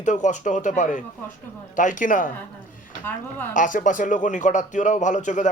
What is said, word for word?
তো কষ্ট হতে পারে, তাই কি না? আশেপাশের লোক নিকটাত্মীয়রাও ভালো চোখে